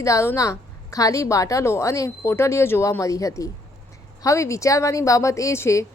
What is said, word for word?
દારૂના ખાલી બાટલો અને પોટલીઓ જોવા મળી હતી. હવે વિચારવાની બાબત એ છે